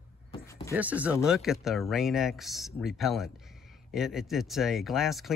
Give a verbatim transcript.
This is a look at the Rain-X repellent. It, it, it's a glass cleaner.